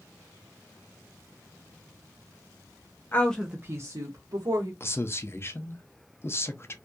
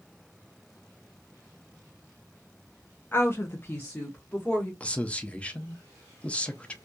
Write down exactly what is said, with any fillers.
out of the pea soup before he... Association with Secretary